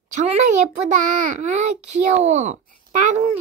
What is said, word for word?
정말 예쁘다. 아, 귀여워. 따로